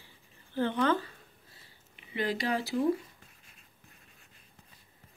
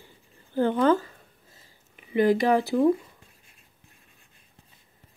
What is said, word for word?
fera le gâteau